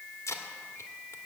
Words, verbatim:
(no speech)